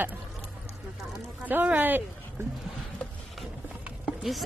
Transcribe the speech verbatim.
It's alright.